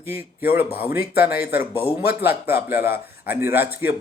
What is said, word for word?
की केवळ भावनिकता नाही तर बहुमत लागतं आपल्याला आणि राजकीय